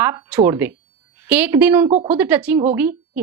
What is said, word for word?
आप छोड़ दें। एक दिन उनको खुद टचिंग होगी कि